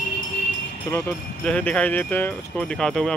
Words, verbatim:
चलो तो जैसे दिखाई देते हैं उसको दिखाता हूँ।